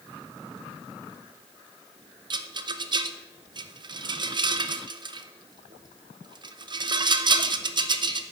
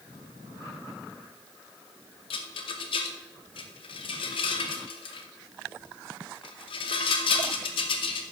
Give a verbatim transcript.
(no speech)